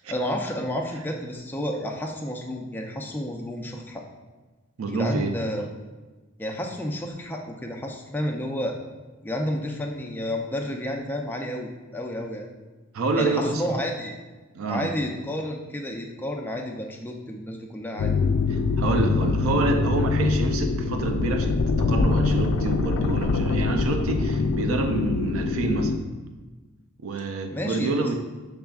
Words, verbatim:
أنا ما أعرفش أنا ما أعرفش بجد، بس هو حاسّه مظلوم، يعني حاسّه مظلوم مش واخد حقّه. يا مظلوم في جدعان ايه؟ ده يعني حاسّه مش واخد حقّه كده، حاسّه فاهم اللي هو يا جدعان ده مدير فني يا مدرب يعني فاهم عالي أوي، أوي، أوي يعني. هقول يعني لك حاسّه إن بص. هو عادي، اه، عادي يتقارن كده، يتقارن عادي بأنشيلوتي والناس دي كلّها عادي. هقول لك هقول لك هو هو ما لحقش يمسك فتره كبيره عشان تقارنه بانشيلوتي وجوارديولا، مش عارف- يعني انشيلوتي بيدرب من من ألفين مثلا، ماشي وجوارديولا بس